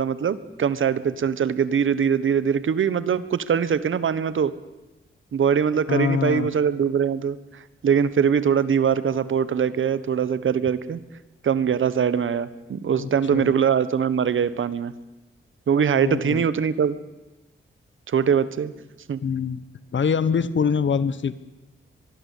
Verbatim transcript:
मतलब कम साइड पे चल चल के धीरे धीरे धीरे धीरे, क्योंकि मतलब कुछ कर नहीं सकते ना पानी में तो, बॉडी मतलब कर ही नहीं पाएगी कुछ हाँ अगर डूब रहे हैं तो। लेकिन फिर भी थोड़ा दीवार का सपोर्ट लेके थोड़ा सा कर करके कम गहरा साइड में आया। उस टाइम तो अच्छा। मेरे को लगा आज तो मैं मर गए पानी में, क्योंकि हाइट थी नहीं हम्म उतनी तब, छोटे बच्चे। हम्म। भाई हम भी स्कूल में बहुत मस्ती